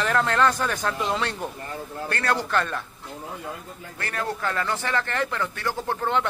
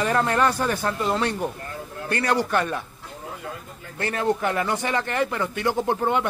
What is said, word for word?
verdadera melaza de Santo Domingo. Claro, claro, Vine claro. a buscarla. No, no, ya vengo Vine a buscarla. No sé la que hay, pero estoy loco por probar.